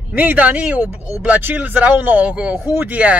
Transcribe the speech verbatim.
Ni da ni oblačil zravno hudje.